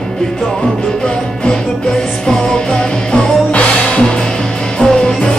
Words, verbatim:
We call the back with the baseball bat. Oh yeah, oh yeah.